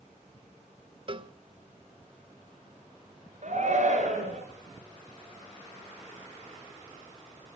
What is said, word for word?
(no speech)